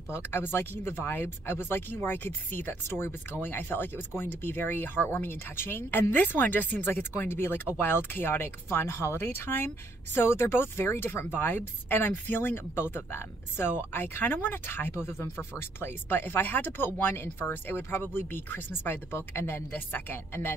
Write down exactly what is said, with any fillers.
book. I was liking the vibes. I was liking where I could see that story was going. I felt like it was going to be very heartwarming and touching. And this one just seems like it's going to be like a wild, chaotic, fun holiday time. So they're both very different vibes and I'm feeling both of them. So I kind of want to tie both of them for first place. But if I had to put one in first, it would probably be Christmas by the Book and then this second. And then